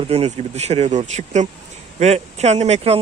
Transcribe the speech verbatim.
Gördüğünüz gibi dışarıya doğru çıktım ve kendim ekran